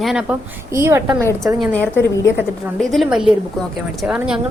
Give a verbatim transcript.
ഞാനപ്പം ഈ വട്ടം മേടിച്ചത് ഞാൻ നേരത്തെ ഒരു വീഡിയോ ഒക്കെ ഇട്ടിട്ടുണ്ട്. ഇതിലും വലിയൊരു ബുക്ക് നോക്കിയാൽ മേടിച്ചത്. കാരണം ഞങ്ങൾ